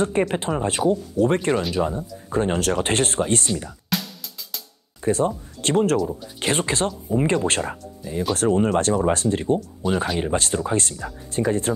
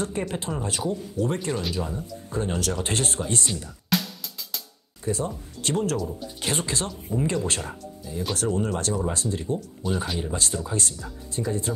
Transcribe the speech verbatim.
다섯 개의 패턴을 가지고 오백 개로 연주하는 그런 연주자가 되실 수가 있습니다. 그래서 기본적으로 계속해서 옮겨보셔라. 네, 이것을 오늘 마지막으로 말씀드리고 오늘 강의를 마치도록 하겠습니다. 지금까지 드럼